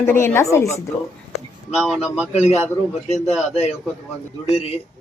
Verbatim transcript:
ವಂದನೆಯನ್ನ ಸಲ್ಲಿಸಿದ್ರು. ನಾವು ನಮ್ಮ ಮಕ್ಕಳಿಗೆ ಆದ್ರೂ ಮೊದಲಿಂದ ಅದೇ ಹೇಳ್ಕೊತ ಬಂದು ದುಡಿರಿ,